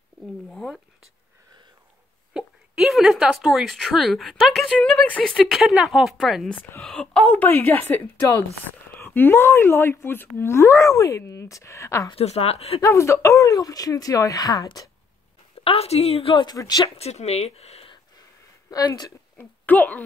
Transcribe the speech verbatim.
What? What? Even if that story's true, that gives you no excuse to kidnap our friends. Oh, but yes, it does. My life was ruined after that. That was the only opportunity I had. After you guys rejected me and got